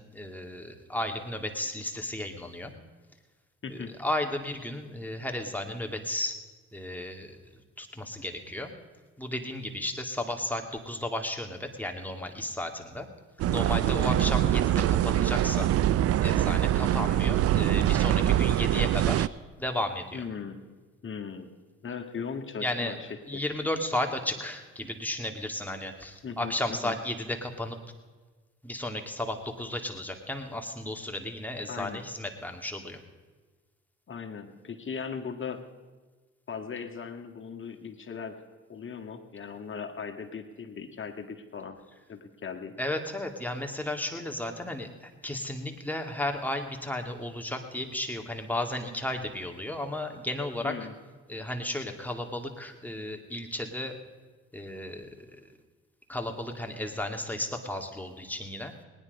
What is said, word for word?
e, aylık nöbet listesi yayınlanıyor. Hı hı. E, ayda bir gün e, her eczane nöbet e, tutması gerekiyor. Bu dediğim gibi işte sabah saat dokuzda başlıyor nöbet, yani normal iş saatinde. Normalde o akşam yedide kapatacaksa eczane kapanmıyor. E, bir sonraki gün yediye kadar devam ediyor. Hmm. Hmm. Evet, yoğun bir çalışma. Yani şekli. yirmi dört saat açık gibi düşünebilirsin. Hani hı hı. akşam saat yedide kapanıp bir sonraki sabah dokuzda açılacakken aslında o sürede yine eczane Aynen. hizmet vermiş oluyor. Aynen. Peki yani burada fazla eczanenin bulunduğu ilçeler oluyor mu? Yani onlara ayda bir değil de iki ayda bir falan nöbet geldi. Evet evet. Yani mesela şöyle, zaten hani kesinlikle her ay bir tane olacak diye bir şey yok. Hani bazen iki ayda bir oluyor ama genel olarak hmm. e, hani şöyle kalabalık e, ilçede e, kalabalık hani eczane sayısı da fazla olduğu için yine